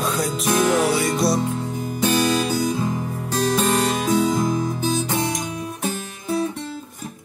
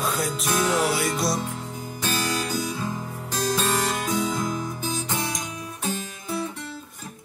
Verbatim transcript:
Ходи Новый год.